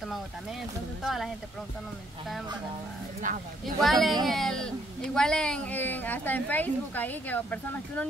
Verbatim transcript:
estómago también, entonces toda la gente preguntando si estaba embarazada. Igual en el, igual en, en hasta en Facebook ahí que personas que uno